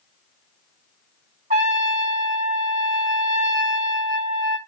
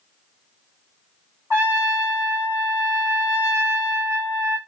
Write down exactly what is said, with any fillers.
(no speech)